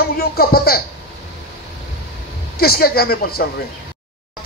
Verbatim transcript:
मुझे उनका पता है किसके कहने पर चल रहे हैं।